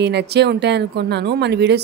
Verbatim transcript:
నచ్చే ఉంటాయి అనుకుంటున్నాను. మన వీడియోస్